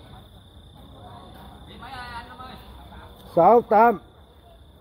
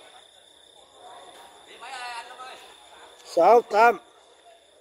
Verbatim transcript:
Sáu tám